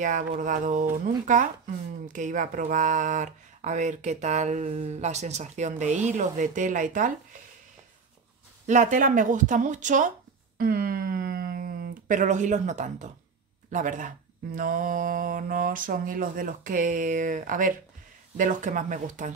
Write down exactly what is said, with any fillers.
había bordado nunca, que iba a probar a ver qué tal la sensación de hilos, de tela y tal. La tela me gusta mucho, mmm, pero los hilos no tanto, la verdad. No, no son hilos de los que, a ver, de los que más me gustan.